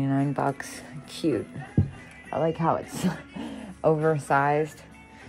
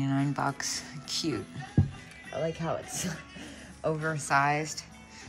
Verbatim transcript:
Nine bucks. Cute. I like how it's oversized.